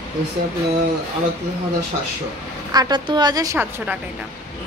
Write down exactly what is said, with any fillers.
হচ্ছে আপনার আটাত্তর হাজার সাতশো আটাত্তর হাজার সাতশো টাকা এটা।